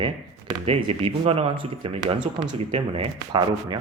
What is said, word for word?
근데 이제 미분 가능한 수기 때문에 연속 함수기 때문에 바로 그냥